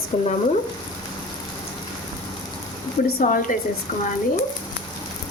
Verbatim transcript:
వేసుకున్నాము. ఇప్పుడు సాల్ట్ వేసేసుకోవాలి.